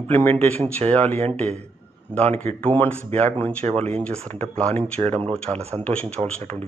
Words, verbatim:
implementation చేయాలి అంటే దానికి టూ మంత్స్ బ్యాక్ నుంచే వాళ్ళు ఏం చేస్తారంటే ప్లానింగ్ చేయడంలో చాలా సంతోషించవలసినటువంటి